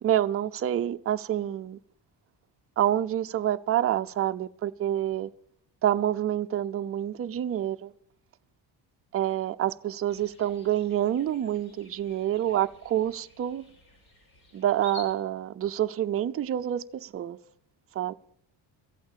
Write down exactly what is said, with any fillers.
Meu, não sei, assim, aonde isso vai parar, sabe? Porque tá movimentando muito dinheiro. É, as pessoas estão ganhando muito dinheiro a custo da, do sofrimento de outras pessoas, sabe?